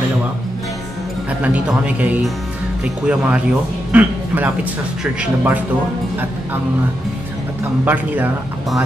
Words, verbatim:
Dalawa. At nandito kami kay, kay Kuya Mario. Malapit sa church na bar to. At ang, at ang bar nila, ang pangalan